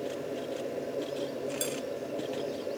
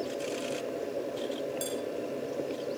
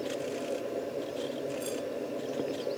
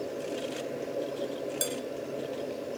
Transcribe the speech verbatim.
(no speech)